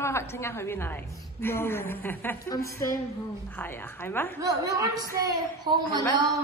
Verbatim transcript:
听日去邊啊你？No, I'm staying home. 係啊，係咩？No, I'm staying home alone.